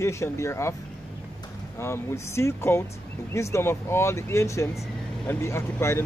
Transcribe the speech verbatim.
thereof um, will seek out the wisdom of all the ancients and be occupied in